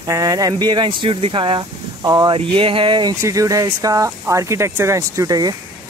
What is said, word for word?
And M B ए का institute दिखाया। और ये है इंस्टीट्यूट है इसका, आर्किटेक्चर का इंस्टीट्यूट है ये।